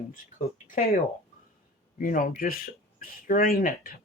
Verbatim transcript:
cooked kale. You know, just strain it